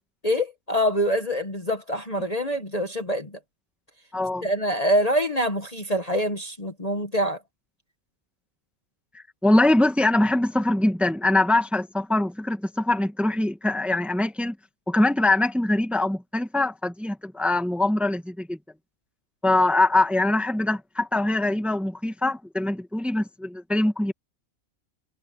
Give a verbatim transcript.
إيه؟ آه، بيبقى ز بالضبط أحمر غامق بتبقى شبه الدم. بس آه. أنا آآ رأيي إنها مخيفة الحقيقة مش مت ممتعة. والله بُصّي، أنا باحب السفر جدًا، أنا باعشق السفر وفكرة السفر إنِّك تروحي ك يعني أماكن وكمان تبقى أماكن غريبة أو مختلفة، فدي هتبقى مغامرة لذيذة جدًا. ف أ أ يعني أنا أحب ده، حتى لو هي غريبة ومخيفة زي ما أنتِ بتقولي، بس بالنسبة لي ممكن يب